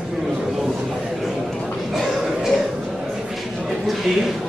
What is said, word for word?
Por quê?